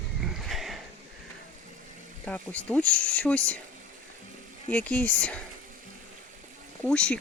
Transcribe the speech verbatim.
Так, ось тут щось, якийсь кущик